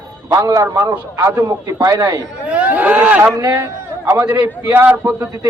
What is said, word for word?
বাংলার মানুষ আজও মুক্তি পায় নাই। যদি সামনে আমাদের এই পিয়ার পদ্ধতিতে